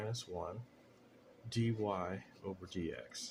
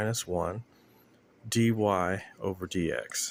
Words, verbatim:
minus one dy over dx.